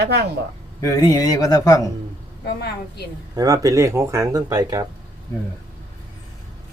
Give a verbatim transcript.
พังบ่เออนี่เรียกว่าตาพังก็มามากินให้ว่าเป็นเลขหกหางต้องไปครับเออ